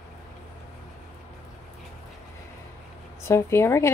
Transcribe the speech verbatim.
So if you ever get